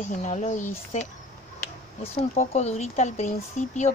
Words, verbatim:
y no lo hice. Es un poco durita al principio,